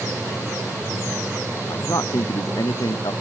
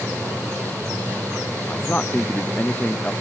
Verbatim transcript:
I do not think it is anything else.